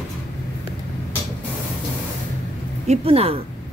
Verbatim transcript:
이쁘나?